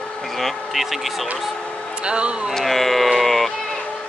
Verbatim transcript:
I don't know. Do you think he saw us? Oh. No.